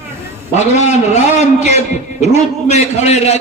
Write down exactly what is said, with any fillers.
भगवान राम के रूप में खड़े रह